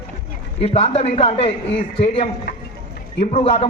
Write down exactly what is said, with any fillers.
ఈ ప్రాంతం ఇంకా అంటే ఈ స్టేడియం ఇంప్రూవ్ కాక